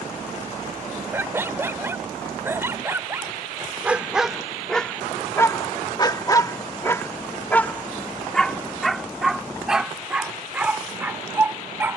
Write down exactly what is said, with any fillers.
(no speech)